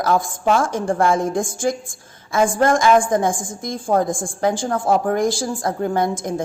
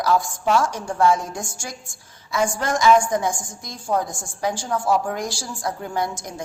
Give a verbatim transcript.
of Spa in the Valley districts, as well as the necessity for the suspension of operations agreement in the